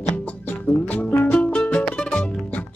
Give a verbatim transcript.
(no speech)